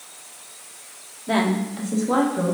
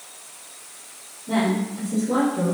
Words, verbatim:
Then, as his wife wrote,